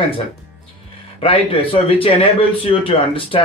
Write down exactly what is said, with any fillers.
Right, so which enables you to understand